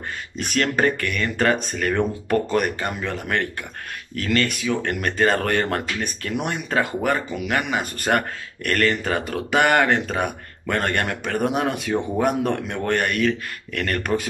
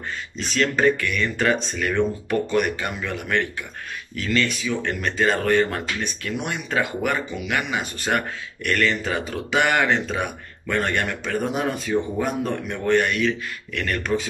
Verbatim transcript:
y siempre que entra se le ve un poco de cambio al América, y necio en meter a Roger Martínez, que no entra a jugar con ganas. O sea, él entra a trotar, entra, bueno, ya me perdonaron, sigo jugando, me voy a ir en el próximo